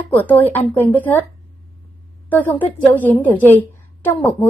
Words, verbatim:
của tôi anh quên biết hết. Tôi không thích giấu giếm điều gì. Trong một mối